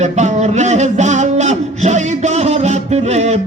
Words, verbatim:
পারে জালা সেই গহরাত রে